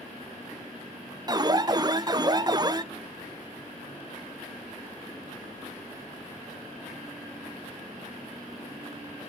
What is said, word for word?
(no speech)